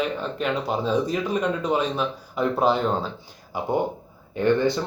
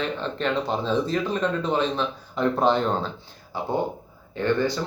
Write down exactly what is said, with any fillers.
ഒക്കെയാണ് പറഞ്ഞത്. അത് തിയേറ്ററിൽ കണ്ടിട്ട് പറയുന്ന അഭിപ്രായമാണ്. അപ്പോൾ ഏകദേശം